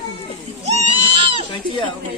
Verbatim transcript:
Kaya